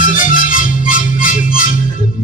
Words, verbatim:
(no speech)